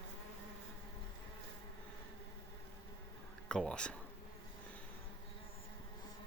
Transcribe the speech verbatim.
Клас.